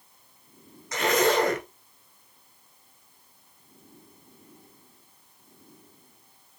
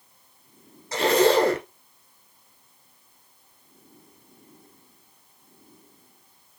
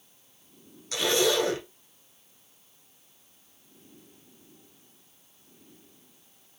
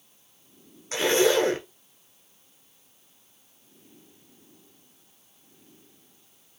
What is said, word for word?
(no speech)